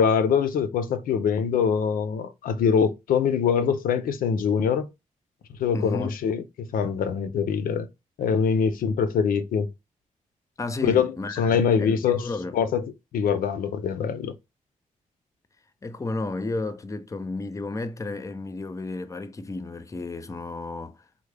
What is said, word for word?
Guardo, visto che qua sta piovendo a dirotto, mi riguardo Frankenstein Junior, non so se lo Mhm. conosci, che fa veramente ridere, è uno dei miei film preferiti. Ah sì, Quello, ma se non l'hai mai è, visto, è proprio. sforzati di guardarlo perché è bello. E come no, io ti ho detto mi devo mettere e mi devo vedere parecchi film perché sono